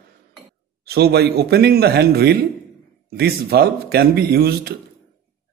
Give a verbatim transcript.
So by opening the hand wheel, this valve can be used